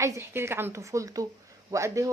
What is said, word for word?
عايز يحكي لك عن طفولته وقد ايه